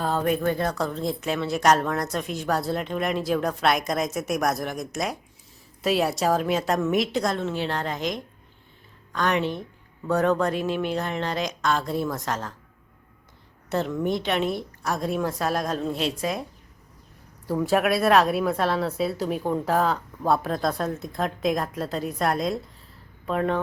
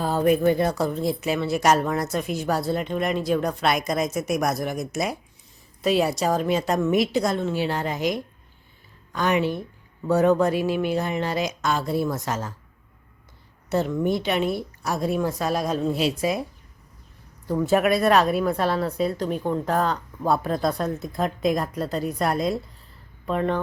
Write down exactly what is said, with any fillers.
वेगवेगळा करून घेतलं आहे. म्हणजे कालवणाचं फिश बाजूला ठेवलं आणि जेवढं फ्राय करायचं ते बाजूला घेतलं आहे. तर याच्यावर मी आता मीठ घालून घेणार आहे आणि बरोबरीने मी घालणार आहे आगरी मसाला. तर मीठ आणि आगरी मसाला घालून घ्यायचं आहे. तुमच्याकडे जर आगरी मसाला नसेल, तुम्ही कोणता वापरत असाल तिखट ते घातलं तरी चालेल, पण